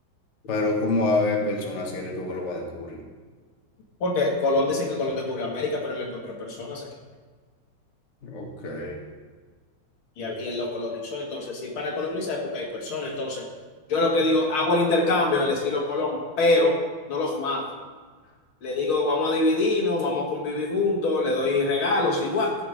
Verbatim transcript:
Pero ¿cómo va a haber personas si esto vuelve a descubrir? Porque Colón dice que Colón descubrió América, pero él encontró personas aquí. Ok. Y aquí él lo colonizó. Entonces, si para colonizar es porque hay personas. Entonces, yo lo que digo, hago el intercambio al estilo Colón, pero no los mato. Le digo, vamos a dividirnos, vamos a convivir juntos, le doy regalos igual.